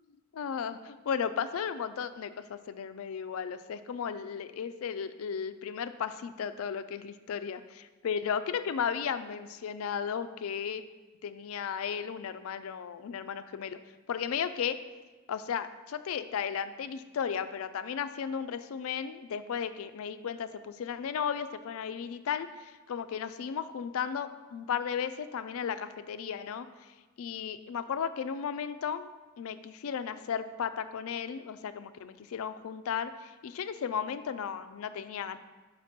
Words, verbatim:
Ah, bueno, pasaron un montón de cosas en el medio igual, o sea, es como el, es el, el primer pasito a todo lo que es la historia. Pero creo que me habían mencionado que tenía él un hermano, un hermano gemelo. Porque medio que, o sea, yo te, te adelanté la historia, pero también haciendo un resumen, después de que me di cuenta se pusieron de novios, se fueron a vivir y tal, como que nos seguimos juntando un par de veces también en la cafetería, ¿no? Y me acuerdo que en un momento me quisieron hacer pata con él, o sea, como que me quisieron juntar, y yo en ese momento no, no tenía ganas